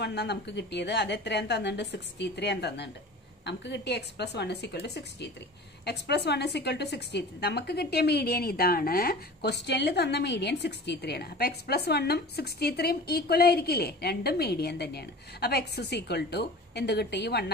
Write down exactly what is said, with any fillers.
വണ്ണാണ് നമുക്ക് കിട്ടിയത്. അത് എത്രയാന്ന് തന്നിട്ടുണ്ട്? സിക്സ്റ്റി ത്രീ എന്ന് തന്നിട്ടുണ്ട്. നമുക്ക് കിട്ടിയ X plus one is equal to sixty three. X plus one is equal to sixty three. നമുക്ക് കിട്ടിയ മീഡിയൻ ഇതാണ്. ക്വസ്റ്റ്യനിൽ തന്ന മീഡിയൻ സിക്സ്റ്റി ത്രീ ആണ്. അപ്പൊ എക്സ് പ്ലസ് വണ്ണും സിക്സ്റ്റി ത്രീയും ഈക്വൽ ആയിരിക്കില്ലേ? രണ്ടും മീഡിയൻ തന്നെയാണ്. അപ്പൊ എക്സ് ഇസ് ഈക്വൽ ടു എന്ത് കിട്ടി? ഈ വൺ